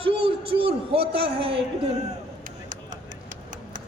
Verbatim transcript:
चूर चूर होता है एक दिन,